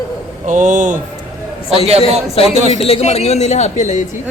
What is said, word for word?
ഓ വീട്ടിലേക്ക് മടങ്ങി വന്നതിൽ ഹാപ്പി അല്ലേ ചേച്ചി?